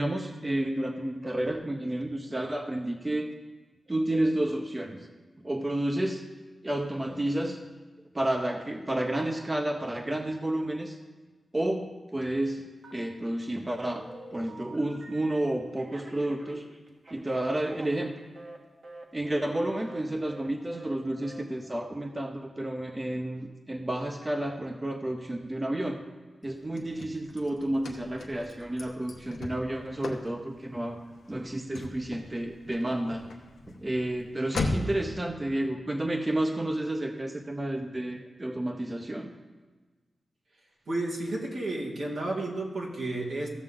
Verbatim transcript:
digamos, eh, durante mi carrera como ingeniero industrial aprendí que tú tienes dos opciones: o produces y automatizas para, la, para gran escala, para grandes volúmenes, o puedes eh, producir para, por ejemplo, un, uno o pocos productos. Y te voy a dar el ejemplo. En gran volumen pueden ser las gomitas o los dulces que te estaba comentando, pero en, en baja escala, por ejemplo, la producción de un avión. Es muy difícil tú automatizar la creación y la producción de un avión, sobre todo porque no, no existe suficiente demanda. Eh, pero sí, qué interesante, Diego. Cuéntame, ¿qué más conoces acerca de este tema de, de, de automatización? Pues fíjate que, que andaba viendo porque es,